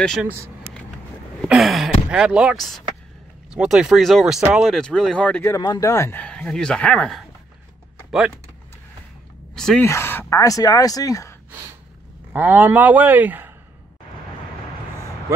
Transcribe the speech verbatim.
Missions and padlocks. So once they freeze over solid, it's really hard to get them undone. You gotta use a hammer. But see, icy icy on my way.